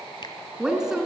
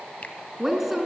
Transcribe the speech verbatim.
Winsome